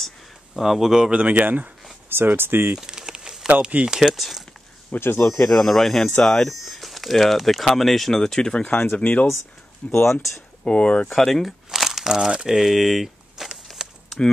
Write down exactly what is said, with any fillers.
Uh, we'll go over them again. So it's the L P kit, which is located on the right hand side. Uh, the combination of the two different kinds of needles, blunt or cutting, uh, a